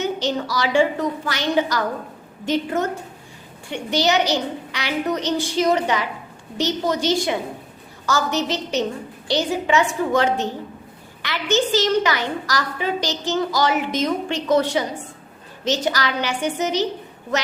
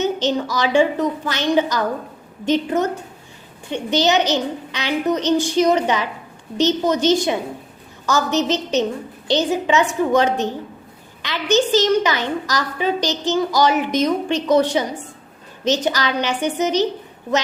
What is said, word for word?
in order to find out the truth therein and to ensure that deposition of the victim is trustworthy. At the same time, after taking all due precautions which are necessary